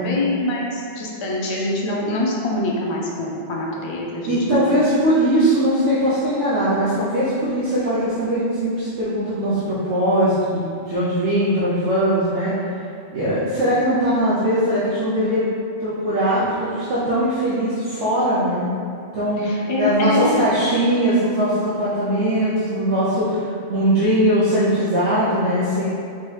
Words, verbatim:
Bem, mais distante, a gente não não se comunica mais com com a natureza, a E gente não talvez por isso, não sei, posso estar enganada, mas talvez por isso aquela questão que a gente sempre se pergunta do nosso propósito, de onde vim, para onde vamos, né. E, hã, será que não está na natureza, será que a gente não deveria procurar, porque a gente está tão infeliz fora, né, tão É nas nossas é. caixinhas, nos nossos apartamentos, no nosso mundinho sanitizado, né, sem